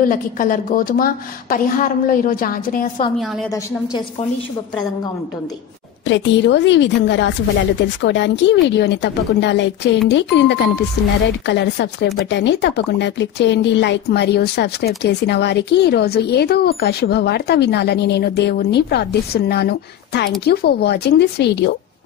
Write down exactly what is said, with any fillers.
లకి కలర్ గోధుమ. పరిహారంలో ఈరోజు ఆంజనేయ స్వామి ఆలయ దర్శనం చేసుకోండి, శుభప్రదంగా ఉంటుంది. ప్రతిరోజు ఈ విధంగా రాశి ఫలాలు తెలుసుకోవడానికి వీడియోని తప్పకుండా లైక్ చేయండి. క్రింద కనిపిస్తున్న రెడ్ కలర్ సబ్స్క్రైబ్ బటన్ ని తప్పకుండా క్లిక్ చేయండి. లైక్ మరియు సబ్స్క్రైబ్ చేసిన వారికి ఈ రోజు ఏదో ఒక శుభవార్త వినాలని నేను దేవుణ్ణి ప్రార్థిస్తున్నాను. Thank you for watching this video.